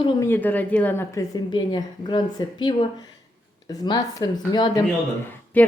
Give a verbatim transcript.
Мені дородила на приземление гронце пиво с маслом, с медом. Медом.